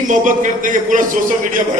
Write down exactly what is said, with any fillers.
मोहब्बत करते हैं, पूरा सोशल मीडिया भरा